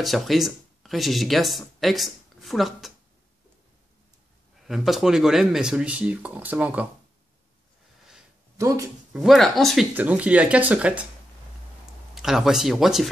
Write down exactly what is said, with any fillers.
Pas de surprise, Regigigas ex Full Art. J'aime pas trop les golems, mais celui-ci, ça va encore. Donc, voilà. Ensuite, donc il y a quatre secrètes. Alors, voici Roi Tiflin.